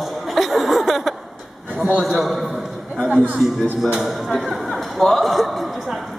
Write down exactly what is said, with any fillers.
I'm only joking. Have you seen this man? What?